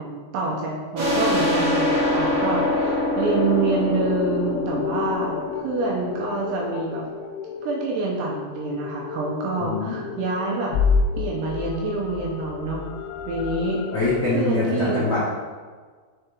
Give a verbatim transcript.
ต่อจากมอต้นก็เรียนโรงเรียนเดิมแต่ว่าเพื่อนก็จะมีแบบเพื่อนที่เรียนต่างโรงเรียนนะคะเขาก็อืมย้ายแบบเปลี่ยนมาเรียนที่โรงเรียนเราเนาะทีนี้เฮ้ยเป็นโรงเพื่อนที่เรียนประจำจังหวัด